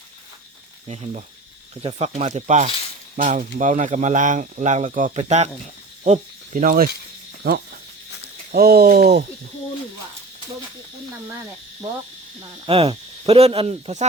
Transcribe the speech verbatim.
นี่เห็นบ่เขาจะฟักมาแต่ป่ามาเบาหน้าก็มาล้างล้างแล้วก็ไปตากอบพี่น้องเอ้ยเนาะโอ้อีกคูณว่ะบ่อีกคูณนำมาแหละบอกมาเออเพื่อนอันภาษา